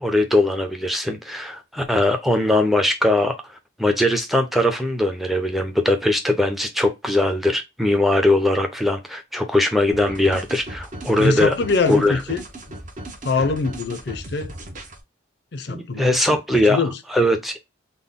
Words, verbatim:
Orayı dolanabilirsin. Ee, ondan başka Macaristan tarafını da önerebilirim. Budapeşte bence çok güzeldir. Mimari olarak falan çok hoşuma giden bir yerdir. Oraya da Hesaplı bir yer mi oraya peki? Pahalı mı Budapeşte? Hesaplı mı? hesaplı Ucuz ya. mu? Evet.